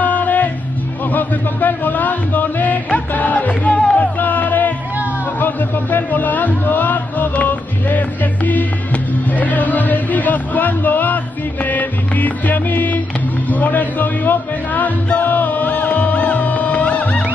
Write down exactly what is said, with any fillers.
Ojos de papel volando, negrita de mis pesares. Ojos de papel volando, a todos diles que sí. Pero no les digas cuando así me dijiste a mí. Por eso vivo penando.